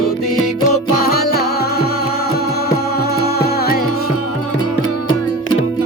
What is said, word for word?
যদি গো পালা